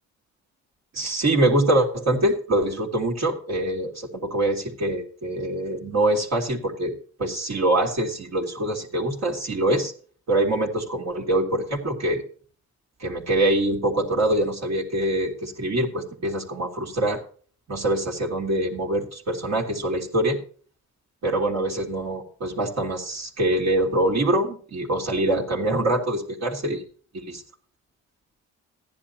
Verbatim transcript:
Sí, me gusta bastante, lo disfruto mucho. Eh, o sea, tampoco voy a decir que, que no es fácil porque, pues, si lo haces, si lo disfrutas, si te gusta, sí lo es. Pero hay momentos como el de hoy, por ejemplo, que, que me quedé ahí un poco atorado, ya no sabía qué, qué escribir, pues te empiezas como a frustrar, no sabes hacia dónde mover tus personajes o la historia. Pero bueno, a veces no, pues basta más que leer otro libro y, o salir a caminar un rato, despejarse y, y listo.